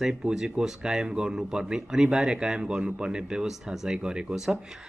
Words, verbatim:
चाहिँ पुँजी कोष कायम गर्नुपर्ने अनिवार्य कायम गर्नुपर्ने व्यवस्था चाहिँ गरेको छ।